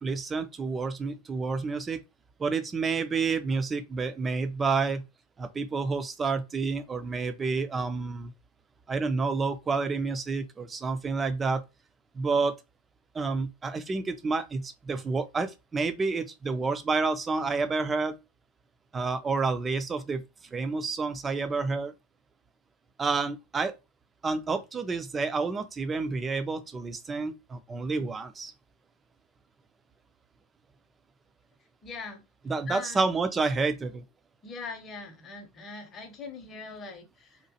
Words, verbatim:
listen to words mu- to words music, but it's maybe music ba- made by uh, people who starting, or maybe um I don't know, low quality music or something like that. But um, I think it's my it's the wo- I maybe it's the worst viral song I ever heard, uh, or a list of the famous songs I ever heard. And I and up to this day I will not even be able to listen uh, only once. Yeah. That that's how Um much I hated it. yeah, yeah, and I, I can hear like